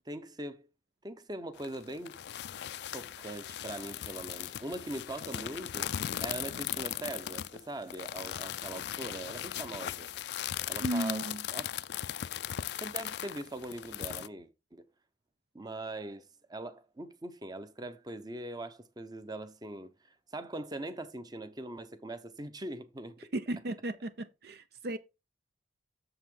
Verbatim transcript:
Tem que ser, tem que ser uma coisa bem tocante pra mim, pelo menos. Uma que me toca muito é a Ana Cristina César, você sabe? A, a, aquela autora, ela é bem famosa. Ela faz. Hum. ela- Você deve ter visto algum livro dela, amiga. Mas ela, enfim, ela escreve poesia e eu acho as poesias dela assim. Sabe quando você nem tá sentindo aquilo, mas você começa a sentir? Sei.